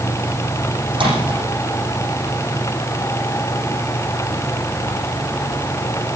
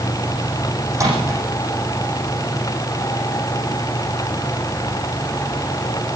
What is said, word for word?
(no speech)